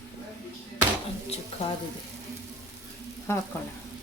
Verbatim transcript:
ಒಂಚೂರು ಕಾದಿದೆ ಹಾಕೋಣ.